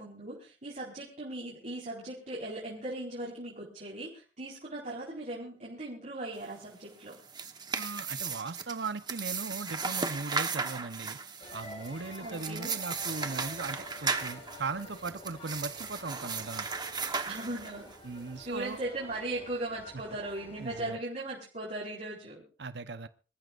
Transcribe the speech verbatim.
ముందు ఈ సబ్జెక్ట్ మీ ఈ సబ్జెక్ట్ ఎల్ ఎంత రేంజ్ వరకు మీకొచ్చేది? తీసుకున్న తర్వాత మీరు ఎం ఎంత ఇంప్రూవ్ అయ్యారు ఆ సబ్జెక్ట్‌లో? ఆ! అంటే వాస్తవానికి నేను డిప్లొమా మూడు ఏళ్ళు చదివానండి. ఆ మూడు ఏళ్ళు ఓకే. చదివింది నాకు మామూలుగా అంటే కొంచెం కాలంతో పాటు కొన్ని కొన్ని మర్చిపోతా ఉంటాం గదా! అవును. హ్మ్. సో స్టూడెంట్స్ అయితే మరీ ఎక్కువగా మర్చిపోతారు. నిన్న నిజమే. చదివిందే మర్చిపోతారు ఈరోజు. అదే కదా!